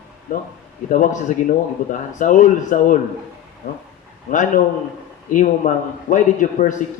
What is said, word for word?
no? Itawag siya sa Ginoo, ibutahan, Saul, Saul, no? Nganong imo mang, why did you persecute